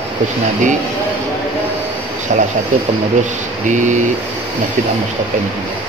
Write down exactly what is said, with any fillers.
Kusnadi, salah satu pengurus di Masjid Al Mustofa ini.